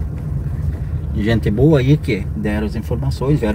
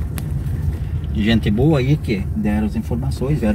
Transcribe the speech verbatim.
Gente boa aí que deram as informações, vieram